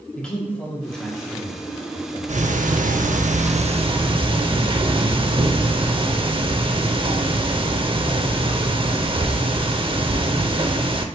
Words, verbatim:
The key follow the tracks clearly.